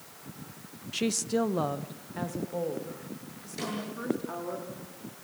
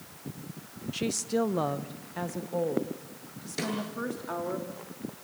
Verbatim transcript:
She still loved, as of old, to spend the first hour